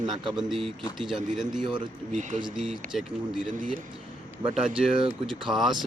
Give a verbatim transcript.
नाकाबंदी की जाती रही और व्हीकल्स की चैकिंग होती रही है। बट अज कुछ खास